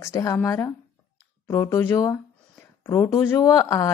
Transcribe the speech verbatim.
Next है हमारा protozoa. Protozoa are